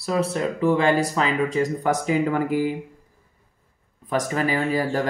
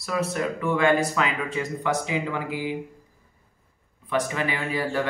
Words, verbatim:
So two values find out చేసింది. First ఏంటి మనకి, ఫస్ట్ వన్ ఏమైనా the